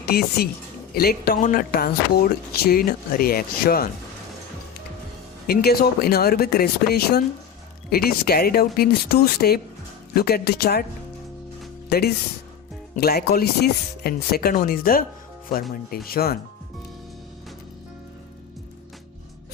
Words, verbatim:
T C electron transport chain reaction. In case of anaerobic respiration, it is carried out in two steps. Look at the chart. That is glycolysis and second one is the fermentation.